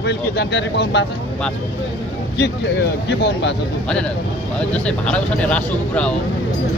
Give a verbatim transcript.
मैले के जानकारी पाउनु भएको छ? भएको के के पाउनु भएको छ? होइन जस्तै भाडा उठाउने रासोको कुरा हो,